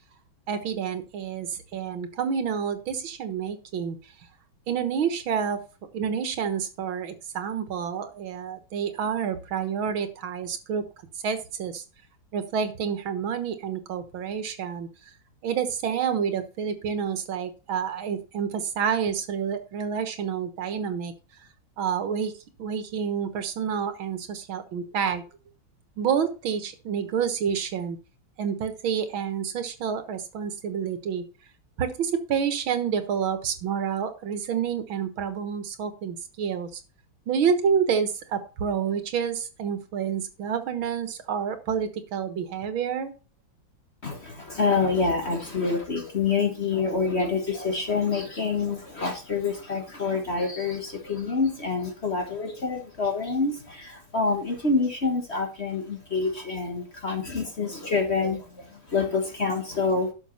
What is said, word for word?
evident is in communal decision making. Indonesia, Indonesians, for example, uh, they are prioritize group consensus, reflecting harmony and cooperation. It is same with the Filipinos, like uh, it emphasize rela- relational dynamic, uh, wake, waking personal and social impact. Both teach negotiation, empathy, and social responsibility. Participation develops moral reasoning and problem solving skills. Do you think these approaches influence governance or political behavior? Oh, yeah, absolutely. Community oriented decision making foster respect for diverse opinions and collaborative governance. Um, Indonesians often engage in consensus driven locals council